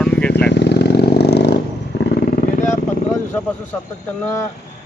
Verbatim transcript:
म्हणून घेतला. गेल्या पंधरा दिवसापासून सातत्यानं